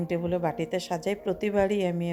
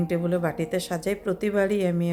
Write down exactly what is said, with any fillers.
টেবিলে বাটিতে সাজাই। প্রতিবারই আমি